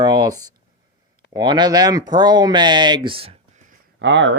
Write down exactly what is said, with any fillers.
girls. One of them pro mags. All right.